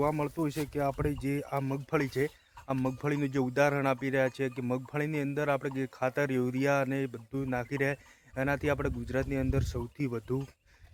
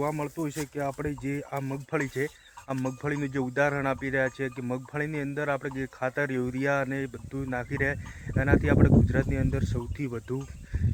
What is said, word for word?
જોવા મળતું હોય છે કે આપણે જે આ મગફળી છે આ મગફળીનું જે ઉદાહરણ આપી રહ્યા છે કે મગફળીની અંદર આપણે જે ખાતર યુરિયા અને બધું નાખી રહ્યા એનાથી આપણે ગુજરાતની અંદર સૌથી વધુ